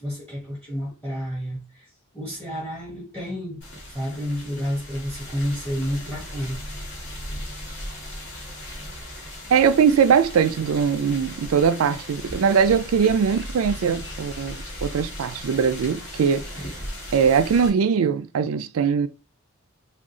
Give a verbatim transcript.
você quer curtir uma praia. O Ceará, ele tem, sabe, uns lugares para você conhecer muito bacana. É, eu pensei bastante do- em toda a parte. Na verdade, eu queria muito conhecer eh, outras partes do Brasil, porque eh, aqui no Rio a gente tem